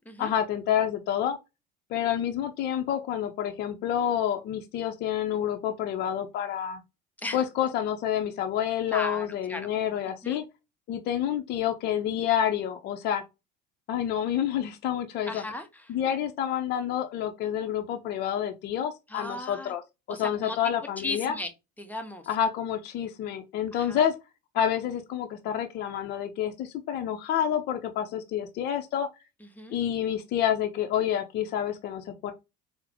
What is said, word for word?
Ujú. Ajá, te enteras de todo, pero al mismo tiempo, cuando, por ejemplo, mis tíos tienen un grupo privado para, pues, cosas, no sé, de mis abuelos, Claro, de claro. dinero y Ujú. así, y tengo un tío que diario, o sea, ay no, a mí me molesta mucho eso, Ajá. diario está mandando lo que es del grupo privado de tíos a Ay, nosotros, o o sea, sea, donde está como toda la tipo familia. chisme, digamos. Ajá, como chisme. Ajá. Entonces, a veces es como que está reclamando de que estoy superenojado porque pasó esto y esto y esto, Ujú. y mis tías de que: "Oye, aquí sabes que no se puede".